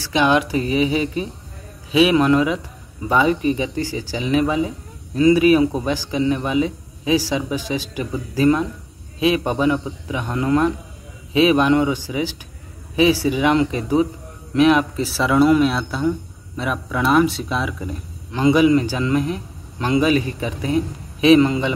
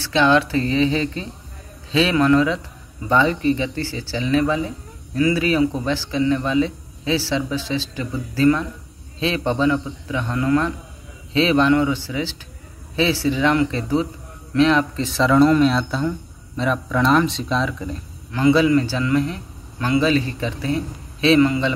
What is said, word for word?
इसका अर्थ ये है कि हे मनोरथ, वायु की गति से चलने वाले, इंद्रियों को वश करने वाले, हे सर्वश्रेष्ठ बुद्धिमान, हे पवन पुत्र हनुमान, हे वानर श्रेष्ठ, हे श्री राम के दूत, मैं आपके शरणों में आता हूँ, मेरा प्रणाम स्वीकार करें। मंगल में जन्म है, मंगल ही करते हैं। हे मंगल